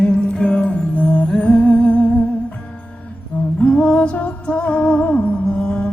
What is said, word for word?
겨울날에 넘어졌던